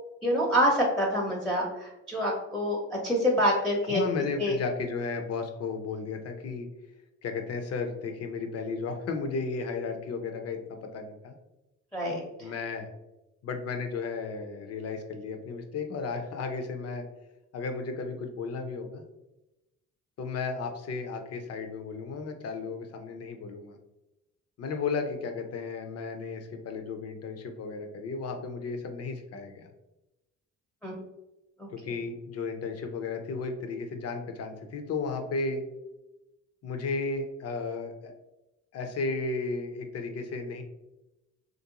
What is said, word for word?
You know आ सकता था मज़ा, जो आपको अच्छे से बात करके हाँ, अच्छे मैंने फिर से। जाके जो है बॉस को बोल दिया था कि क्या कहते हैं, सर देखिए मेरी पहली जॉब है, मुझे ये हायरार्की वगैरह का इतना पता नहीं था। राइट। मैं बट मैंने जो है रियलाइज़ कर लिया अपनी मिस्टेक, और आ आगे से मैं अगर मुझे कभी कुछ बोलना भी होगा, तो मैं आपसे आके साइड में बोलूँगा, मैं चार लोगों के सामने नहीं बोलूँगा। मैंने बोला कि क्या कहते हैं, मैंने इसके पहले जो भी इंटर्नशिप वगैरह करी है, वहाँ पे मुझे ये सब नहीं सिखाया गया। हुँ, क्योंकि ओके। जो इंटर्नशिप वगैरह थी, वो एक तरीके से जान-पहचान से थी, तो वहाँ पे मुझे अ, ऐसे एक तरीके से नहीं